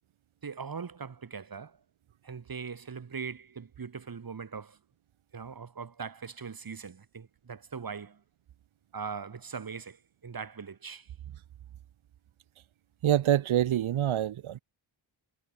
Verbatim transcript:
They all come together and they celebrate the beautiful moment of you know of, of that festival season. I think that's the vibe, uh, which is amazing in that village. Yeah, that really, you know, I